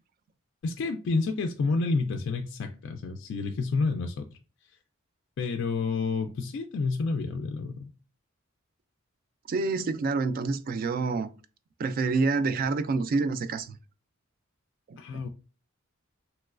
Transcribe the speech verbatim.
Es que pienso que es como una limitación exacta, o sea, si eliges uno no es otro. Pero, pues sí, también suena viable, la verdad. Sí, sí, claro, entonces pues yo preferiría dejar de conducir en ese caso. Ah,